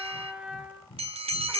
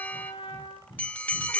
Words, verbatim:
(no speech)